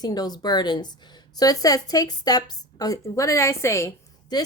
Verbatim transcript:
those burdens. So it says take steps. Oh, what did I say? This